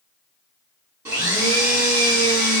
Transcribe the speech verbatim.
(no speech)